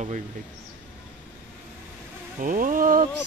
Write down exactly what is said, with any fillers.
Oops.